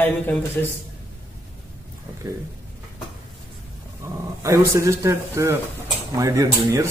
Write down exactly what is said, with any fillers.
Thymic emphasis. Okay. Uh, I would suggest that, uh, my dear juniors,